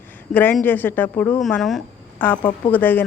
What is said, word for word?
grind చేసేటప్పుడు మనం ఆ పప్పుకు తగిన